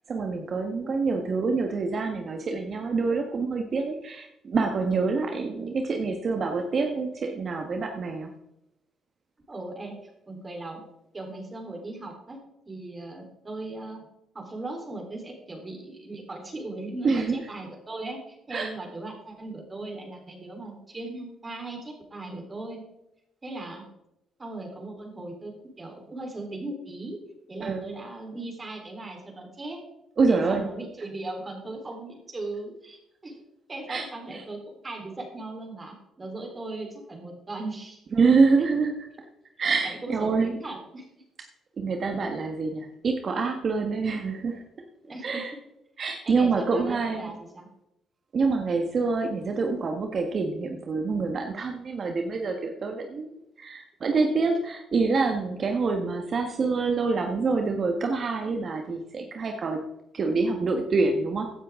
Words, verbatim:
Xong rồi mình có có nhiều thứ, nhiều thời gian để nói chuyện với nhau, đôi lúc cũng hơi tiếc ấy. Bà có nhớ lại những cái chuyện ngày xưa, bà có tiếc chuyện nào với bạn bè không? Ừ, ê, buồn cười lắm. Kiểu ngày xưa hồi đi học ấy thì ờ, tôi ờ, học trong lớp xong rồi tôi sẽ kiểu bị bị khó chịu với những người hay chép bài của tôi ấy. Thế nhưng mà đứa bạn thân của tôi lại là cái đứa mà chuyên ta hay chép bài của tôi. Thế là sau rồi có một hồi tôi cũng kiểu cũng hơi xấu tính một tí. Thế là Ừ. tôi đã ghi sai cái bài cho nó chép. Ôi giời Thế ơi. xong nó bị trừ điểm còn tôi không bị trừ. Thế xong sau đấy tôi cũng hai đứa giận nhau luôn mà. Nó dỗi tôi chắc phải một tuần. Đấy cũng Eo xấu ơi, tính thật. người ta bảo là gì nhỉ? Ít có ác luôn đấy. Anh Nhưng ngày mà xưa cũng bạn với bạn hay. bè thì sao? Nhưng mà ngày xưa ấy, ngày xưa tôi cũng có một cái kỷ niệm với một người bạn thân ấy mà đến bây giờ kiểu tôi vẫn vẫn thấy tiếc. Ý là cái hồi mà xa xưa lâu lắm rồi, từ hồi cấp hai ấy bà, thì sẽ hay có kiểu đi học đội tuyển đúng không?